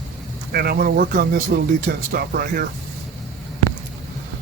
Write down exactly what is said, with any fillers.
And I'm going to work on this little detent stop right here.